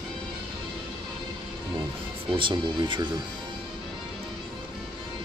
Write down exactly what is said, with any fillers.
Come on, four symbol V trigger.